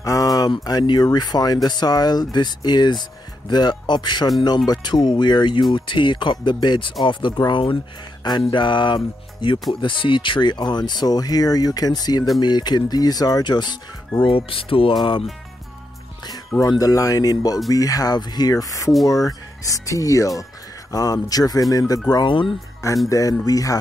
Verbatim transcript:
um, and you refine the soil, this is the option number two, where you take up the beds off the ground and um, you put the seed tray on. So here you can see in the making, these are just ropes to um, run the line in, but we have here four steel um, driven in the ground, and then we have